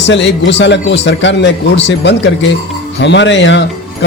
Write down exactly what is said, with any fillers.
एक गौशाला को सरकार ने कोर्ट से बंद करके हमारे यहाँ